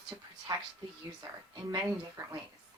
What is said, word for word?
to protect the user in many different ways.